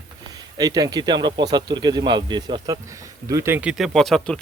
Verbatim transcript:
এই ট্যাঙ্কিতে আমরা পঁচাত্তর কেজি মাছ দিয়েছি, অর্থাৎ দুই ট্যাঙ্কিতে পঁচাত্তর